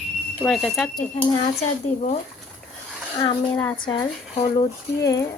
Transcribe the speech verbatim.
তোমার এটা চাচ্ছি। এখানে আচার দিব, আমের আচার, হলুদ দিয়ে